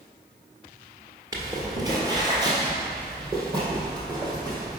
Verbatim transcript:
(no speech)